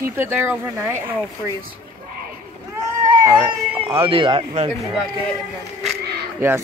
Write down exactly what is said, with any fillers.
Keep it there overnight and it'll freeze. Alright, I'll do that. In the bucket and then... Yes.